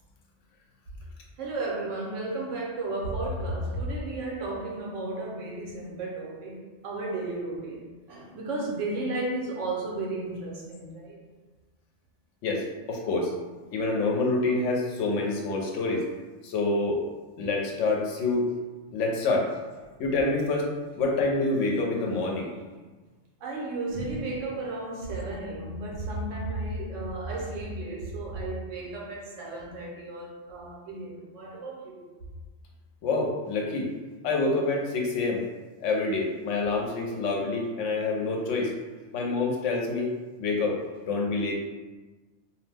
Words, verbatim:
Hello everyone, welcome back to our podcast. Today we are talking about a very simple topic, our daily routine. Because daily life is also very interesting, right? Yes, of course. Even a normal routine has so many small stories. So let's start. You let's start. You tell me first. What time do you wake up in the morning? I usually wake up around seven a m but sometimes I uh, I sleep late, so I wake up at seven thirty or uh, eleven. What about you? Wow, lucky. I woke up at six a m every day. My alarm rings loudly, and I have no choice. My mom tells me, "Wake up. Don't be late."